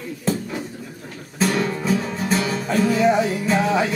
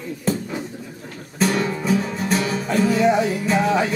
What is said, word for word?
Ay, ay, ay.